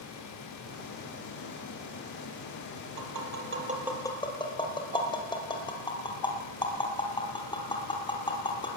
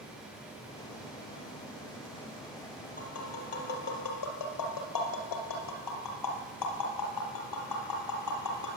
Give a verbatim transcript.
(no speech)